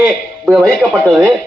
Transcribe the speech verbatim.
விவரிக்கப்பட்டது.